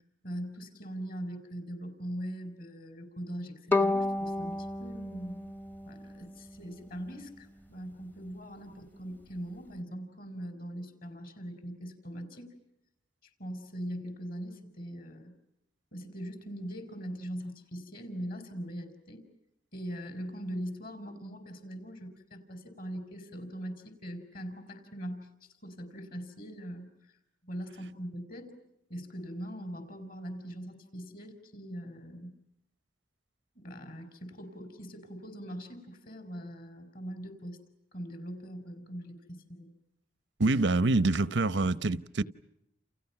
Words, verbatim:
Heu, tout ce qui est en lien avec le développement web, heu, le codage et cetera, je trouve ça un petit peu, heu, c'est c'est un risque, heu, qu'on peut voir à n'importe com quel moment, par exemple, comme, heu, dans les supermarchés avec les caisses automatiques. Je pense, il y a quelques années, c'était, heu, bah, c'était juste une idée comme l'intelligence artificielle, mais là, c'est une réalité et heu, le compte de l'histoire, moi moi, personnellement, je préfère passer par les caisses automatiques, heu, qu'un contact humain. Je trouve ça plus facile, heu, voilà, sans prise de tête. Est-ce que demain, on va pas voir l'intelligence artificielle qui, heu, bah, qui propo qui se propose au marché pour faire, heu, pas mal de postes comme développeur, heu, comme je l'ai précisé? Oui, bah oui, développeurs euh, tels, tels